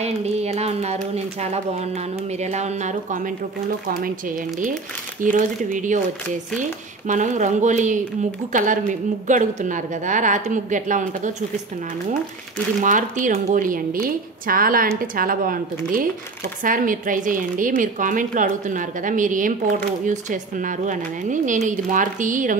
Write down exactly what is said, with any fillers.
అండి, ఎలా ఉన్నారు? నేను చాలా బాగున్నాను. మీరు ఎలా ఉన్నారు? కామెంట్ రూపంలో కామెంట్ చేయండి. ఈరోజు వీడియో వచ్చేసి మనం రంగోలీ ముగ్గు కలర్ ముగ్గు అడుగుతున్నారు కదా, రాతి ముగ్గు ఎట్లా ఉంటుందో చూపిస్తున్నాను. ఇది మారుతి రంగోలీ అండి, చాలా అంటే చాలా బాగుంటుంది. ఒకసారి మీరు ట్రై చేయండి. మీరు కామెంట్లో అడుగుతున్నారు కదా మీరు ఏం పౌడర్ యూజ్ చేస్తున్నారు అని. నేను ఇది మారుతి